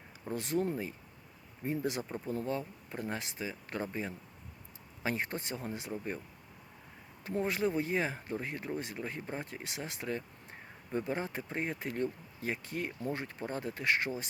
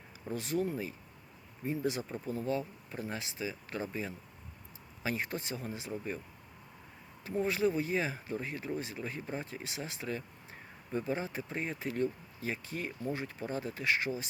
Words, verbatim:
розумний, він би запропонував принести драбину. А ніхто цього не зробив. Тому важливо є, дорогі друзі, дорогі браття і сестри, вибирати приятелів, які можуть порадити щось